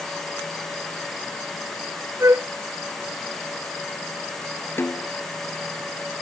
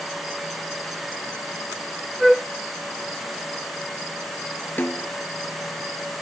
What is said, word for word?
(no speech)